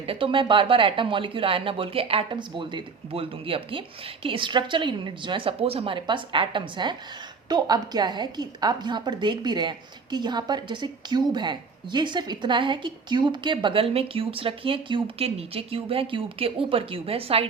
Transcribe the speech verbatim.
तो मैं बार बार atom molecule ion ना बोल के एटम्स बोल दे बोल दूंगी आपकी कि स्ट्रक्चरल यूनिट जो है, सपोज हमारे पास एटम्स हैं, तो अब क्या है कि आप यहाँ पर देख भी रहे हैं कि यहाँ पर जैसे क्यूब है, ये सिर्फ इतना है कि क्यूब के बगल में क्यूब्स रखी हैं, क्यूब के नीचे क्यूब है, क्यूब के ऊपर क्यूब है, साइड